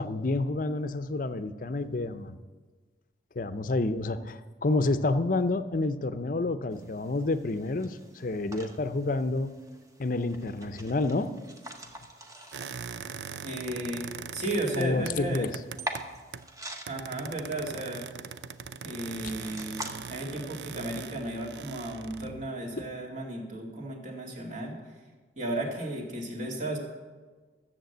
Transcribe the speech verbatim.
bien jugando en esa Suramericana y vea, man, quedamos ahí. O sea, como se está jugando en el torneo local, que vamos de primeros, se debería estar jugando en el internacional, ¿no? Eh, sí, o sea, ¿qué crees? Ajá, verdad, o sea, y hay tiempo que América no iba como a un torneo de esa magnitud como internacional, y ahora que, que sí lo estás